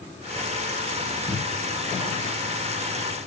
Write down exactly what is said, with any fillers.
(no speech)